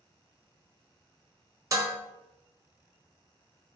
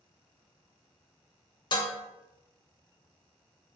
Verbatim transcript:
(no speech)